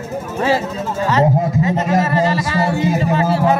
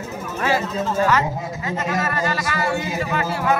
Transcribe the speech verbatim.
बहुत ही बढ़िया